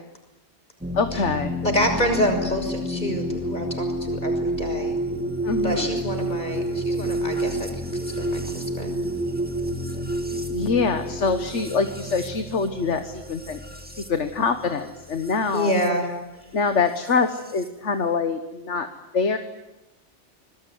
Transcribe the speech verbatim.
Okay. Like, I have friends that I'm closer to who I talk to every day. Mm-hmm. But she's one of my, she's one of, I guess I could consider my close friend. Yeah, so she, like you said, she told you that secret and, secret and confidence. And now, yeah. now that trust is kind of like not there.